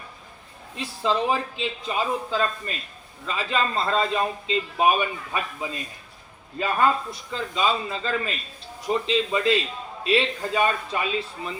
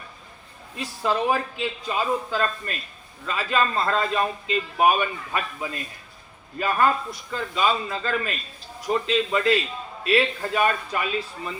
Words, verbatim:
इस सरोवर के चारों तरफ में राजा महाराजाओं के बावन घाट बने हैं। यहाँ पुष्कर गांव नगर में छोटे बड़े एक हजार चालीस मंदिर